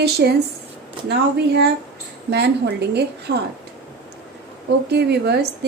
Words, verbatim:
Patience. Now we have man holding a heart. Okay viewers,